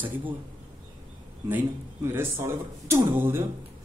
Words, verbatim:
सही बोल नहीं ना मेरे साले पर झूठ बोल दिया।